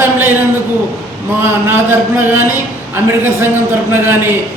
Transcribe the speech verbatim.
అయినందుకు నా తరఫున కానీ అంబేద్కర్ సంఘం తరఫున కానీ